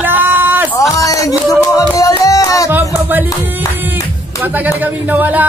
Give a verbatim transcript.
Last! Ay, dito mo kami ulit! Ang pabalik! Matagal kaming nawala!